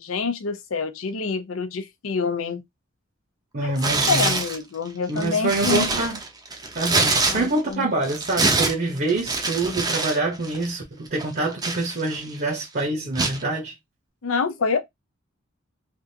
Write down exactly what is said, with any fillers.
Gente do céu, de livro, de filme. É, mas, mas, é, amigo, eu mas também... foi um bom, foi um bom trabalho, sabe? Poder viver isso tudo, trabalhar com isso, ter contato com pessoas de diversos países, na verdade. Não, foi